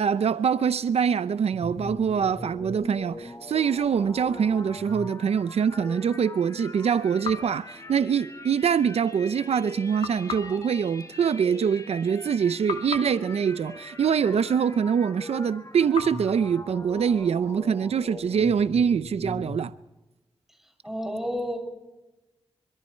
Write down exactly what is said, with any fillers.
呃，包包括西班牙的朋友，包括法国的朋友，所以说我们交朋友的时候的朋友圈可能就会国际比较国际化。那一一旦比较国际化的情况下，你就不会有特别就感觉自己是异类的那种，因为有的时候可能我们说的并不是德语本国的语言，我们可能就是直接用英语去交流了。哦，